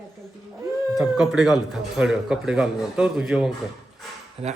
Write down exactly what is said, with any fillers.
कपडे घालू थांब थोडं कपडे घालू तर तू जेवण कर